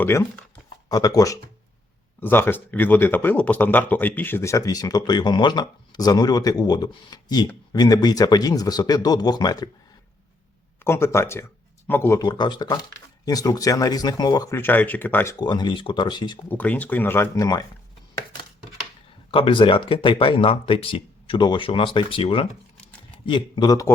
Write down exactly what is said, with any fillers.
один, а також захист від води та пилу по стандарту ай пі шістдесят вісім, тобто його можна занурювати у воду. І він не боїться падінь з висоти до двох метрів. Комплектація. Макулатурка ось така. Інструкція на різних мовах, включаючи китайську, англійську та російську. Української, на жаль, немає. Кабель зарядки Type-A на Type-C. Чудово, що у нас Type-C вже. І додатково